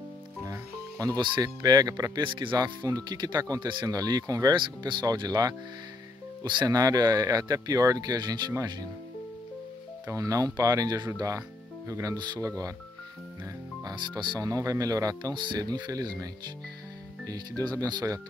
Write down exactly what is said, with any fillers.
né? Quando você pega para pesquisar a fundo o que está acontecendo ali, conversa com o pessoal de lá, o cenário é até pior do que a gente imagina. Então não parem de ajudar o Rio Grande do Sul agora, né? A situação não vai melhorar tão cedo, infelizmente. E que Deus abençoe a todos.